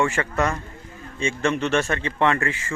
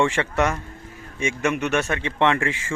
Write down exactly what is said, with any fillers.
पाहू शकता एकदम दुधासारखी पांढरी शुभ्र